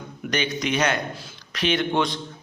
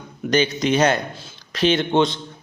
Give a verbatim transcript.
देखती है। फिर कुछ